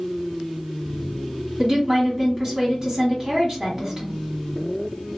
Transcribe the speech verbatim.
The Duke might have been persuaded to send a carriage that distance.